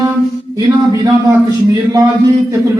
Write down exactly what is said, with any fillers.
ਇਹਨਾਂ ਵੀਰਾਂ ਦਾ ਕਸ਼ਮੀਰ ਲਾਲ ਜੀ ਤੇ